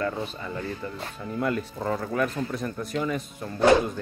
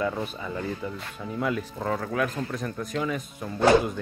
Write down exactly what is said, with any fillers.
a la dieta de sus animales. Por lo regular son presentaciones, son bultos de